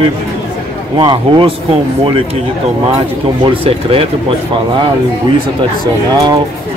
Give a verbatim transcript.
Um arroz com molho aqui de tomate, que é um molho secreto, pode falar, linguiça tradicional.